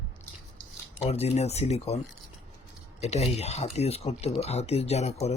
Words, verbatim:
Original silicon. এটা হাত use করতে হাত ইউজ যারা করে